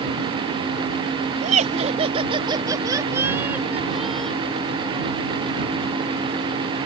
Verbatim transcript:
(no speech)